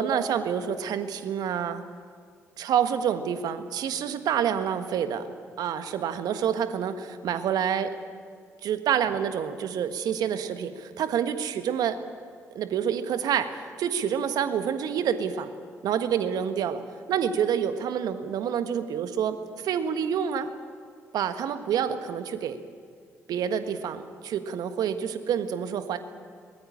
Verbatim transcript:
那像比如说餐厅啊、超市这种地方，其实是大量浪费的啊，是吧？很多时候他可能买回来就是大量的那种就是新鲜的食品，他可能就取这么，那比如说一颗菜就取这么三五分之一的地方，然后就给你扔掉了。那你觉得有他们能能不能就是比如说废物利用啊，把他们不要的可能去给别的地方去，可能会就是更怎么说环